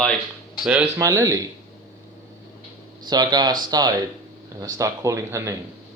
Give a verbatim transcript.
Like, where is my Lily? So I got her started, and I start calling her name.